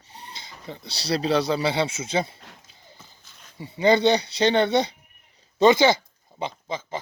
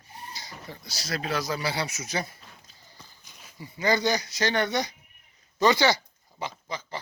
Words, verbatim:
Size birazdan merhem süreceğim. Nerede? Şey nerede? Börte. Bak bak bak.